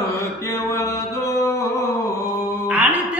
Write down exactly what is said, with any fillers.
केवळ दो आणि